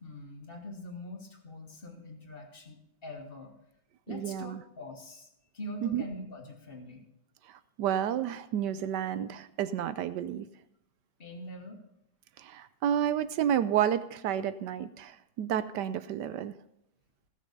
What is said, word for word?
Hmm, that is the most wholesome interaction ever. Let's talk Yeah. costs. Kyoto can be budget friendly. Well, New Zealand is not, I believe. Pain level? Uh, I would say my wallet cried at night. That kind of a level.